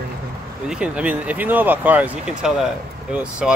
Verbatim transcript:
You can, I mean, if you know about cars, you can tell that it was so